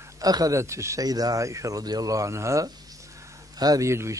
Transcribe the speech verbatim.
أخذت السيدة عائشة رضي الله عنها هذه